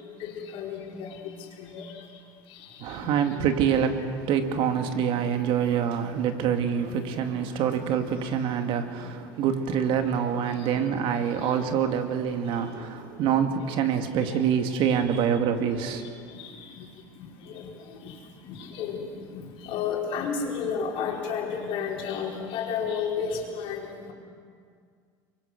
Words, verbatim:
typically gravitates toward? I'm pretty electric, honestly. I enjoy uh, literary fiction, historical fiction, and a good thriller now and then. I also dabble in uh, non fiction, especially history and biographies. Uh, I'm similar. I try to branch out, but I always find